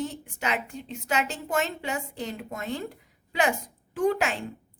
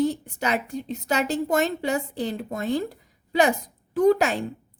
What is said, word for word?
start starting point plus end point plus two time